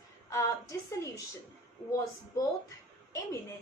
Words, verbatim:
uh, dissolution was both imminent